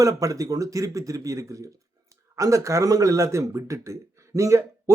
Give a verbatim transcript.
படுத்தி கொண்டு திருப்பி திருப்பி இருக்கிறீர்கள். அந்த கர்மங்கள் எல்லாத்தையும் விட்டுட்டு நீங்கள்